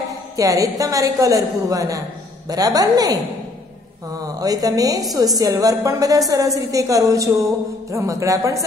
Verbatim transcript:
ત્યારે જ તમારે કલર પૂરવાના, બરાબર ને? હવે તમે સોશિયલ વર્ક પણ બધા સરસ રીતે કરો છો, રમકડા પણ